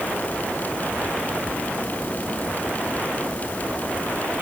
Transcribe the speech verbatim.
(no speech)